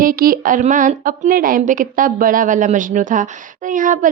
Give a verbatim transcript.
कि अरमान अपने टाइम पे कितना बड़ा वाला मजनू था। तो यहाँ पर